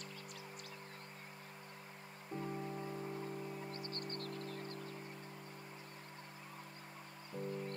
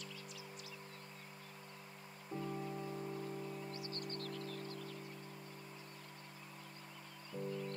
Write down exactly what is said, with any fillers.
(no speech)